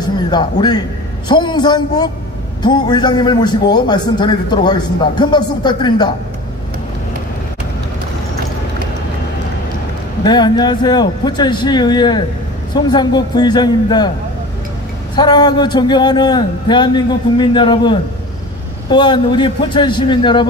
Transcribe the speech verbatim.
우리 송상국 부의장님을 모시고 말씀 전해 듣도록 하겠습니다. 큰 박수 부탁드립니다. 네, 안녕하세요. 포천시의회 송상국 부의장입니다. 사랑하고 존경하는 대한민국 국민 여러분, 또한 우리 포천시민 여러분,